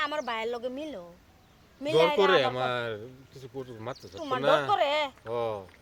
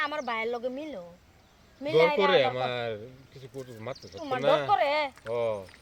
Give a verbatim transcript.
আমার ভাইয়ের লগে মিলো মিলাই করে আমার কিছু করতে মারতে চাচ্ছে না ডর করে ও